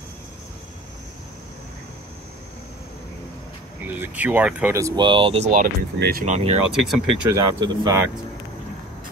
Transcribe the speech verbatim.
And there's a Q R code as well. There's a lot of information on here. I'll take some pictures after the fact.